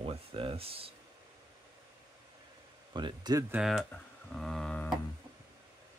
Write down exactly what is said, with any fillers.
with this. But it did that. Um,